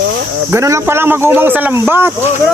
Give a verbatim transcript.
Ganun lang palang mag-umang sa lambat.